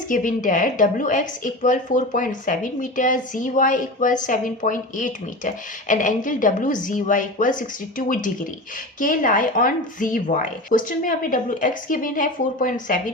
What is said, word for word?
given that W X equal four point seven meter, Z Y equals seven point eight meter, and angle W Z Y equals sixty-two degree. K lie on Z Y. Question में हमें W X given है four point seven